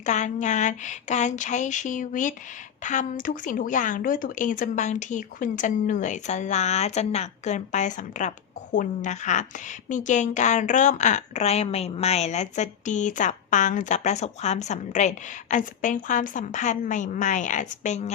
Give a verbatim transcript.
การงานการใช้ชีวิตทำทุกสิ่งทุกอย่างด้วยตัวเองจนบางทีคุณจะเหนื่อยจะล้าจะหนักเกินไปสำหรับคุณนะคะมีเกณฑ์การเริ่มอะไรใหม่ๆและจะดีจะปังจะประสบความสำเร็จอาจจะเป็นความสัมพันธ์ใหม่ๆอาจจะเป็น